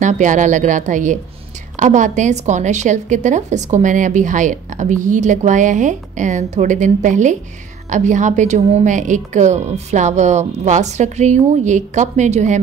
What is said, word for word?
इतना प्यारा लग रहा था ये। अब आते हैं इस कॉर्नर शेल्फ की तरफ। इसको मैंने अभी हाई अभी ही लगवाया है थोड़े दिन पहले। अब यहाँ पे जो हूँ मैं एक फ्लावर वास रख रही हूँ। ये कप में जो है